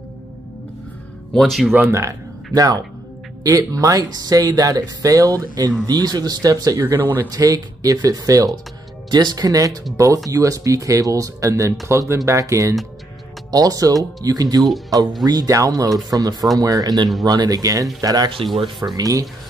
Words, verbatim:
once you run that. Now, it might say that it failed, and these are the steps that you're going to want to take if it failed. Disconnect both U S B cables and then plug them back in. Also, you can do a re-download from the firmware and then run it again. That actually worked for me.